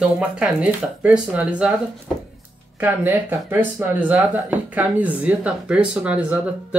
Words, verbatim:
Então, uma caneta personalizada, caneca personalizada e camiseta personalizada também.